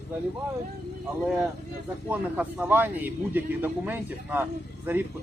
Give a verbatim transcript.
заливають, але законних основань і будь-яких документів на зарівку